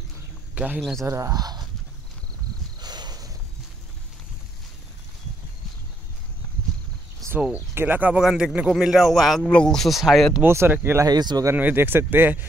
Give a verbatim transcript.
क्या ही नज़ारा। सो so, केला का बागान देखने को मिल रहा होगा आप लोगों को शायद। बहुत सारे केला है इस बागान में, देख सकते हैं।